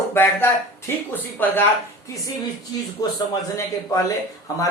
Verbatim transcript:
बैठता है। ठीक उसी प्रकार किसी भी चीज को समझने के पहले हमारे